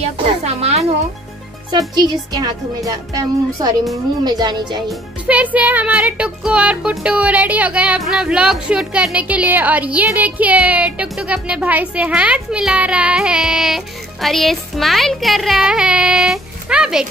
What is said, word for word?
या कोई सामान हो, सब चीज इसके हाथों में जा सॉरी मुंह में जानी चाहिए। फिर से हमारे टुक्कू और पुट्टू रेडी हो गए अपना व्लॉग शूट करने के लिए। और ये देखिए टुकटुक अपने भाई से हाथ मिला रहा है और ये स्माइल कर रहा है। हाँ बेटा।